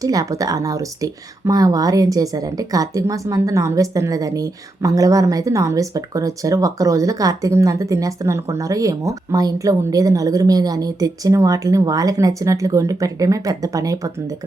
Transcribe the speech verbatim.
లేకపోతే అనావృష్టి. మా వారు ఏం చేశారంటే కార్తీక మాసం అంతా నాన్ వెజ్ తినలేదని మంగళవారం అయితే నాన్ వెజ్ పట్టుకొని వచ్చారు. ఒక్క రోజులో కార్తీకం అంతా తినేస్తాను అనుకున్నారో ఏమో. మా ఇంట్లో ఉండేది నలుగురిమే కానీ తెచ్చిన వాటిని వాళ్ళకి నచ్చినట్లుగా వండి పెట్టడమే పెద్ద పని అయిపోతుంది.